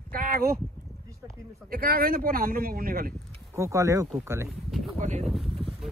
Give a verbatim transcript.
काग हो एक काग होइन पर्न हाम्रोमा उड्ने खाले कोकले हो कोकले कोकले